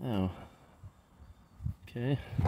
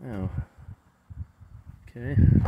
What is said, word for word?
Oh, okay.